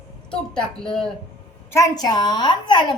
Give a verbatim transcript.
तूप टाकलं, छान छान झालं.